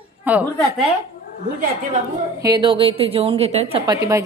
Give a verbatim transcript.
हो हे दोघे इथे जेवून घेतात चपाती भाजी